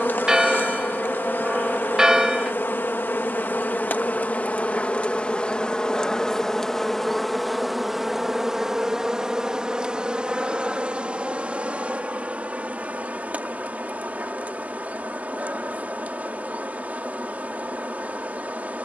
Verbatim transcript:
(no speech)